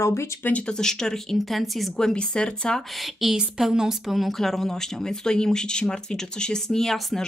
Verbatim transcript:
robić, będzie to ze szczerych intencji, z głębi serca i z pełną, z pełną klarownością, więc tutaj nie musicie się martwić, że coś jest niejasne,